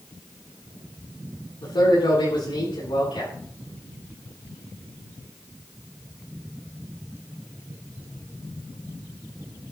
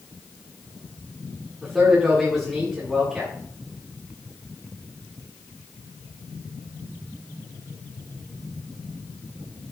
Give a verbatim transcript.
The third adobe was neat and well kept.